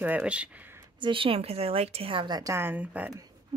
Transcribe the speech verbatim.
to it, which is a shame because I like to have that done, but